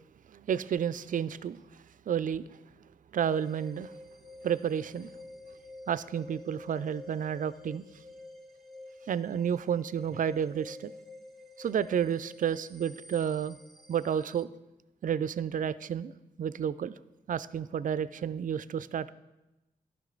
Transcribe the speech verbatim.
Experience change too. Early travel meant preparation, asking people for help and adapting, and uh, new phones, you know, guide every step. So that reduce stress, but uh, but also reduce interaction with local. Asking for direction used to start